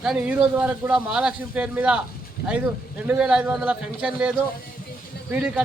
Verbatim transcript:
కానీ ఈ రోజు వరకు కూడా మహాలక్ష్మి పేరు మీద ఐదు రెండు వేల ఐదు వందల పెన్షన్ లేదు. పీడీ